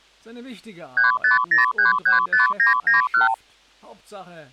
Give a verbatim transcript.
Seine wichtige Arbeit ruft obendrein der Chef ein Schuft. Hauptsache,